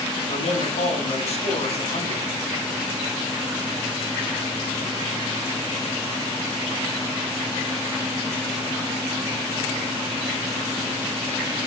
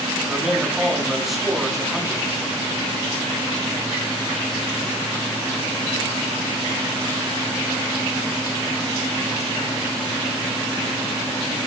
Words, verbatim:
They're going to fall about scores or hundreds.